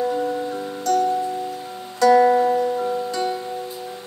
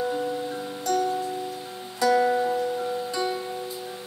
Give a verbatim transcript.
(no speech)